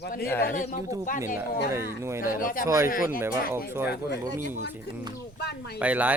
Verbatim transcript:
วันนี้ก็เลยมาบุกบ้านในบ่อได้หน่วยได้ดอกซอยคนแบบว่าออกซอยคนบ่มีสิไปหลาย